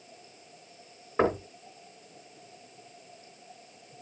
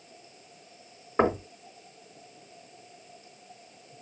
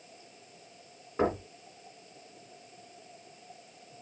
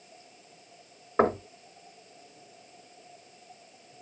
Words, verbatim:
(no speech)